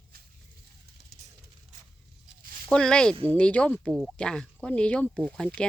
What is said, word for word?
คนเลยนิยมปลูกจ้ะคนนิยมปลูกขอนแก่น